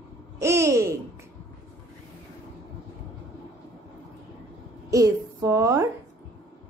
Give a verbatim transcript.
egg. A for